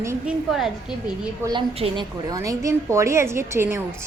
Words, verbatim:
অনেকদিন পর আজকে বেরিয়ে পড়লাম ট্রেনে করে, অনেকদিন পরই আজকে ট্রেনে উঠছি।